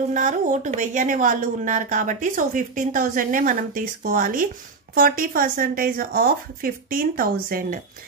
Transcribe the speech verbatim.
ఉన్నారు, ఓటు వెయ్యని వాళ్ళు ఉన్నారు కాబట్టి సో ఫిఫ్టీన్ థౌజండ్నే మనం తీసుకోవాలి. Forty percentage of fifteen thousand